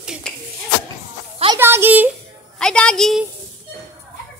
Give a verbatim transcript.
Hi, doggy. Hi, doggy.